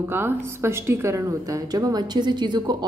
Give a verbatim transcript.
का स्पष्टीकरण होता है। जब हम अच्छे से चीज़ों को